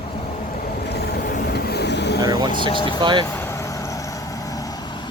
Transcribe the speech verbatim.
Highway one sixty-five.